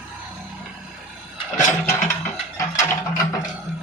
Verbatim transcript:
(no speech)